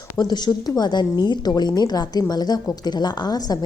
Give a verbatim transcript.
ಒಂದು ಶುದ್ಧವಾದ ನೀರು ತೊಗೊಳ್ಳಿ. ಇನ್ನೇನು ರಾತ್ರಿ ಮಲಗಕ್ಕೆ ಹೋಗ್ತಿರಲ್ಲ ಆ ಸಮಯ